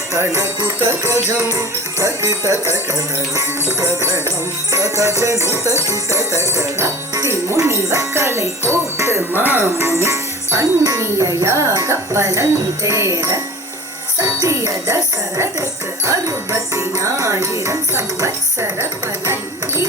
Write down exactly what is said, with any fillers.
తనకు తకజం తకిట తకదం తకజను తకిట తకద முனிவர்களை போட்டு மாமுனி பண்ணிய யாக பலன் தேட சத்திய தசரதற்கு அறுபத்தி நாயிரம் சம்வத்சர பலன்